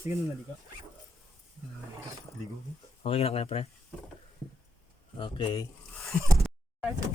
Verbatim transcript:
Sige na naligo. Ligo. Okay na kayo pre? Okay.